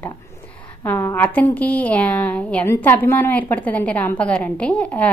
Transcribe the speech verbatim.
అతనికి ఎంత అభిమానం ఏర్పడుతుందంటే రాంప గారు అంటే